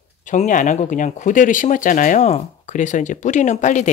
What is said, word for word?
정리 안 하고 그냥 그대로 심었잖아요. 그래서 이제 뿌리는 빨리